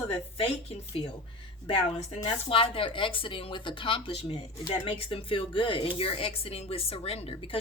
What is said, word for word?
that they can feel balanced, and that's why they're exiting with accomplishment. That makes them feel good, and you're exiting with surrender because